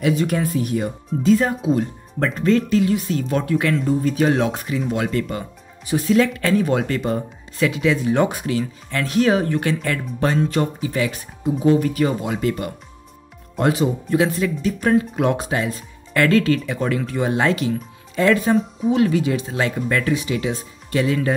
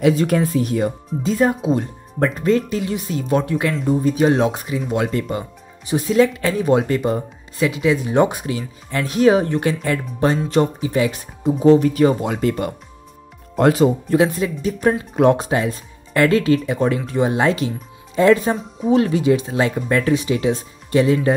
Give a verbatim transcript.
as you can see here. These are cool, but wait till you see what you can do with your lock screen wallpaper. So select any wallpaper, set it as lock screen, and here you can add bunch of effects to go with your wallpaper. Also, you can select different clock styles, edit it according to your liking, add some cool widgets like battery status, calendar,